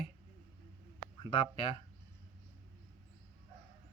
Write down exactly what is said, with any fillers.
Mantap ya.